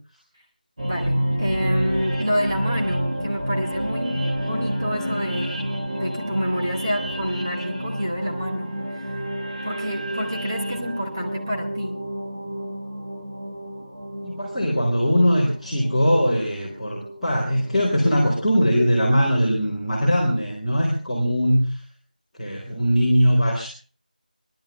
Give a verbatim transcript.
Vale, em, lo de la mano, que me parece muy bonito eso de, de que tu memoria sea con alguien cogido de la mano. ¿Por qué, por qué crees que es importante para ti? Y pasa que cuando uno es chico, eh, por, pa, es- creo que es una costumbre ir de la mano del más grande, no es común que un niño vaya.